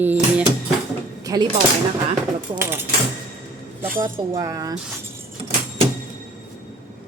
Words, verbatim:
มีแคลรี่บอยนะคะแล้วก็แล้วก็ตัว